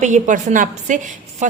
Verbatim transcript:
ये पर्सन आपसे